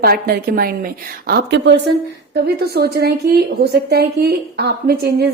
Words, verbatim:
Partner के mind में। आपके पर्सन तभी तो सोच रहे हैं कि हो सकता है कि आप में चेंजेस